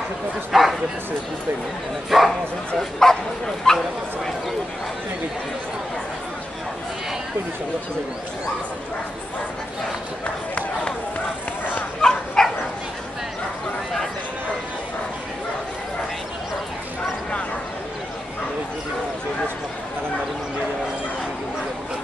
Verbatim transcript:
condizioni